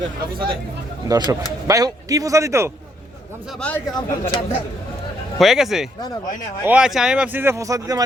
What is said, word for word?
দর্শক ভাই কি পোষা দিত হয়ে গেছে ও আচ্ছা আমি ভাবছি যে পোষা দিতে